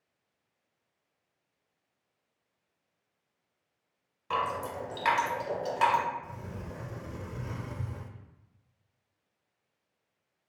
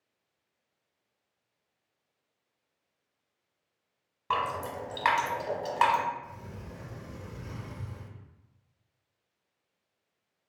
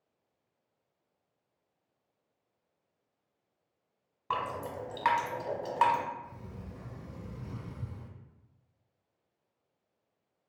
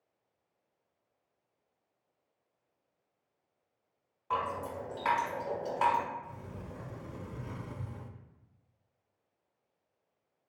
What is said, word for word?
(no speech)